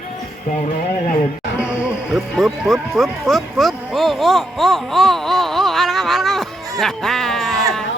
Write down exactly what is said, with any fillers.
สองร้อยครับผมปึ๊บปึ๊บปึ๊บปึ๊บปึ๊บปึ๊บโอ้โอ้โอ้โอ้โอ้โอ้อะไรครับอะไรครับ